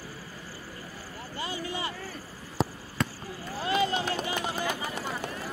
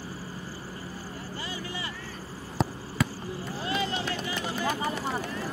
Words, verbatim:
Gagal, Milan.